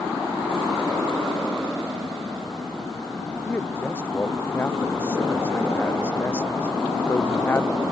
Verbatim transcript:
That's what happened. So we had